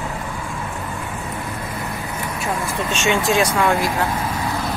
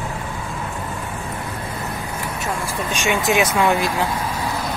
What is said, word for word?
Что у нас тут еще интересного видно?